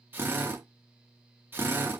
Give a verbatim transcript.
(no speech)